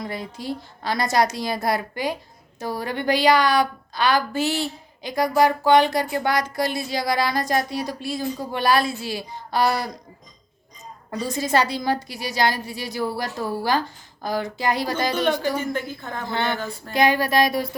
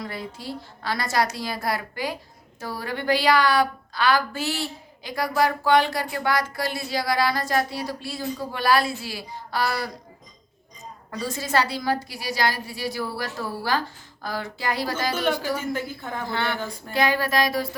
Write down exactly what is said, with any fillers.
रही थी, आना चाहती हैं घर पे। तो रवि भैया आप आप भी एक एक बार कॉल करके बात कर लीजिए, अगर आना चाहती हैं तो प्लीज़ उनको बुला लीजिए। दूसरी शादी मत कीजिए, जाने दीजिए, जो हुआ तो हुआ। और क्या ही बताए दोस्तों, जिंदगी खराब हो जाएगा उसमें। क्या ही बताए दोस्तों।